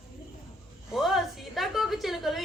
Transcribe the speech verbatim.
ఓ సీతాకోక చిలుకలు